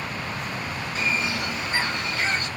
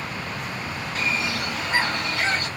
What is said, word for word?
(no speech)